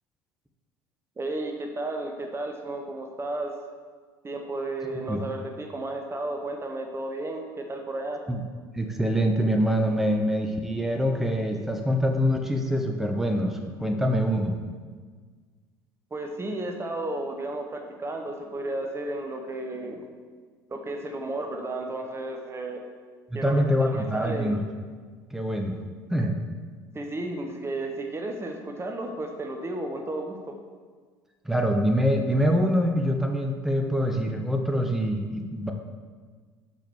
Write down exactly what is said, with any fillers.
Hey, ¿qué tal? ¿Qué tal, Simón? ¿Cómo estás? Tiempo de no saber de ti. ¿Cómo has estado? Cuéntame, ¿todo bien? ¿Qué tal por allá? Excelente, mi hermano. Me, me dijeron que estás contando unos chistes súper buenos. Cuéntame uno. Pues sí, he estado, digamos, practicando, se podría decir, en lo que, lo que es el humor, ¿verdad? Entonces, eh, Yo quiero ver también qué te voy a tal me contar salen. algunos. Qué bueno. Sí, sí, que si quieres escucharlos, pues te los digo con todo gusto. Claro, dime, dime uno y yo también te puedo decir otros y, y